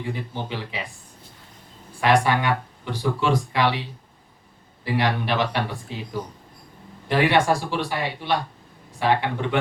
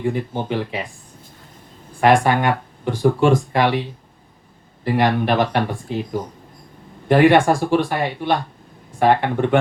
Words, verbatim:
unit mobil cash. Saya sangat bersyukur sekali dengan mendapatkan rezeki itu. Dari rasa syukur saya itulah saya akan berbagi